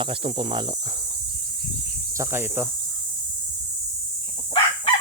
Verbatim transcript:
Lakas tong pumalo. Saka ito.